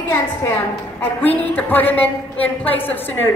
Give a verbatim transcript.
against him, and we need to put him in, in place of Sununu.